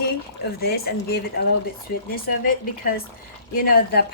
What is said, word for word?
of this and give it a little bit sweetness of it, because you know the